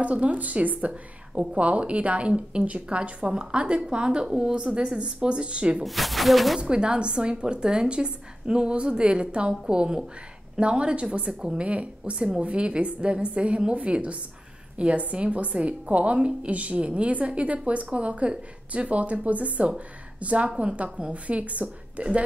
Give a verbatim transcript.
ortodontista, o qual irá indicar de forma adequada o uso desse dispositivo. E alguns cuidados são importantes no uso dele, tal como na hora de você comer, os removíveis devem ser removidos. E assim você come, higieniza e depois coloca de volta em posição. Já quando está com o fixo, deve